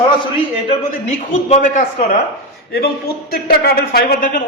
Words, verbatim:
সরাসরি এটার মধ্যে নিখুঁত ভাবে কাজ করা এবং প্রত্যেকটা কাঠের ফাইবার দেখেন